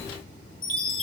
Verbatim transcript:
(no speech)